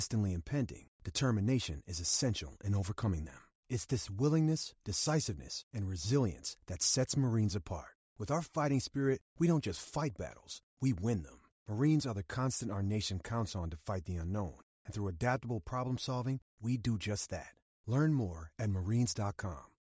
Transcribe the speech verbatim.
constantly impending, determination is essential in overcoming them. It's this willingness, decisiveness, and resilience that sets Marines apart. With our fighting spirit, we don't just fight battles, we win them. Marines are the constant our nation counts on to fight the unknown. And through adaptable problem solving, we do just that. Learn more at marines dot com.